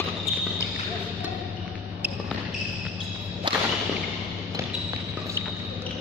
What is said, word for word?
(no speech)